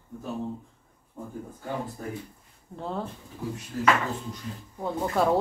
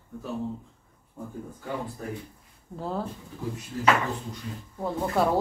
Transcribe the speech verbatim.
Ну там он, смотри, скавом стоит. Да. Такое впечатление, что послушный. Вон макароны.